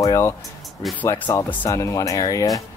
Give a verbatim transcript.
oil reflects all the sun in one area.